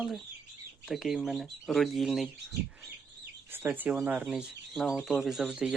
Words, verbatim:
Такий в мене родільний, стаціонарний, на готові завжди.